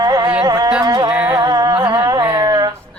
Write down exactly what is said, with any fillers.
Yang petang lens, lemah lens.